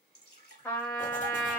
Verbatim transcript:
(no speech)